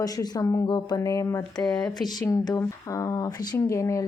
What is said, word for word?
ಪಶುಸಂಗೋಪನೆ ಮತ್ತು ಫಿಶಿಂಗ್ದು ಫಿಶಿಂಗ್ ಏನು ಹೇಳ್ತಾರೆ